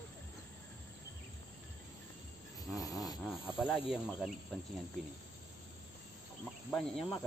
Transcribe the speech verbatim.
Nah, nah, nah. Apalagi yang makan pancingan ini? Banyak yang makan.